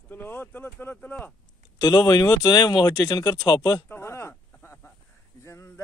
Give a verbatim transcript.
Tulo, tulo, tulo, tulo. Tulo, when you were to name more Chechan Kar Chopper.